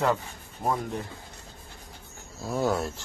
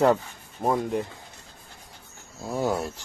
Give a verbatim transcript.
Monday. Alright.